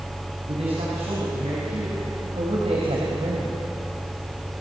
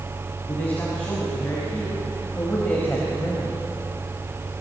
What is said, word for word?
You may have shown gratitude for what they had done.